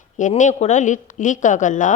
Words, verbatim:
ಎಣ್ಣೆ ಕೂಡ leak leak ಆಗಲ್ಲ.